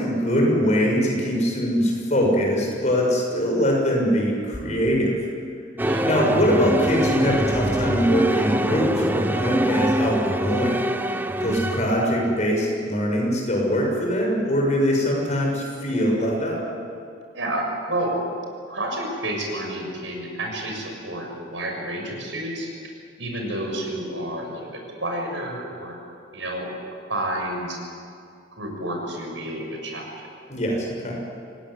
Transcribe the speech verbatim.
Good way to keep students focused, but still let them be creative. Now, what about kids who have a tough time working in groups or knowing how we're going? Does project-based learning still work for them, or do they sometimes feel left out? Yeah, well, project based learning can actually support a wide range of students, even those who are a little bit quieter or, you know, find group work to be a little bit challenging. Yes, okay.